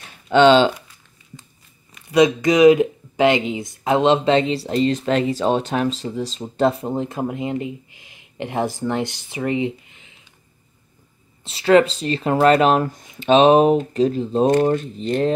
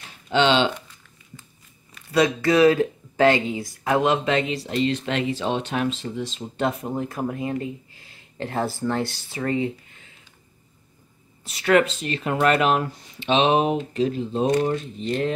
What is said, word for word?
Uh, the good baggies. I love baggies. I use baggies all the time, so this will definitely come in handy. It has nice three strips you can write on. Oh, good lord, yeah.